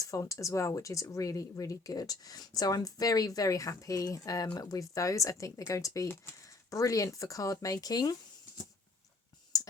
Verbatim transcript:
font as well, which is really, really good. So I'm very, very happy um, with those. I think they're going to be brilliant for card making.